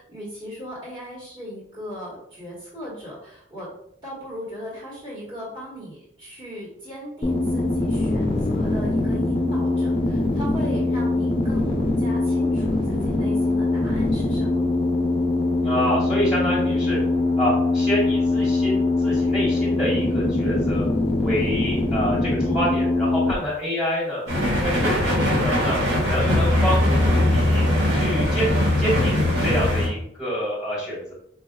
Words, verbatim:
与其说 A I 是一个决策者，我倒不如觉得它是一个帮你去坚定自己选择的一个引导者，它会让你更加清楚自己内心的答案是什么。啊，所以相当于是啊，先以自心自己内心的一个抉择为呃这个出发点，然后看看 A I 呢跟这个机器人呢能不能帮助你去坚坚定这样的一个呃选择。